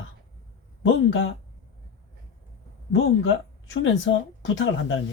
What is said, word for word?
뭔가 뭔가 주면서 부탁을 한다는 얘기.